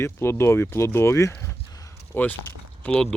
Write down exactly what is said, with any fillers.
Плодові, плодові. Ось плодові.